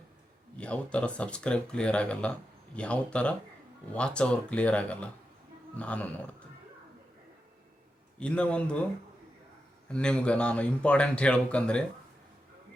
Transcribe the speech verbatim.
ಯಾವ ಥರ subscribe clear ಆಗಲ್ಲ, ಯಾವ ಥರ ವಾಚ್ ಅವರ್ ಕ್ಲಿಯರ್ ಆಗಲ್ಲ ನಾನು ನೋಡ್ತೀನಿ. ಇನ್ನೂ ಒಂದು ನಿಮ್ಗೆ ನಾನು ಇಂಪಾರ್ಟೆಂಟ್ ಹೇಳ್ಬೇಕಂದ್ರೆ